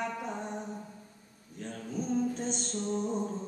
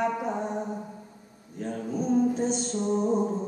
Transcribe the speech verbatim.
Apa yang un tesoro